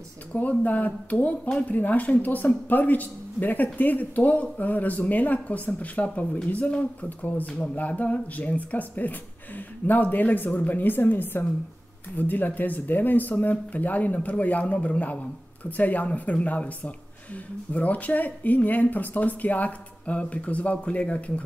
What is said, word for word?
Tako da to pol prinaša in to sem prvič, bi rekla, te, to uh, razumela, ko sem prišla pa v Izolo, kot ko zelo mlada, ženska spet, na oddelek za urbanizem in sem vodila te zadeve in so me peljali na prvo javno obravnavo, kot vse javne obravnave so. Vroče in je en prostorski akt uh, prikazoval kolega, ki